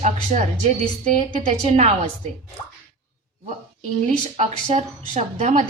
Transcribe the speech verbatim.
अक्षर जे दिसते ते त्याचे नाव असते व इंग्लिश अक्षर शब्दामध्ये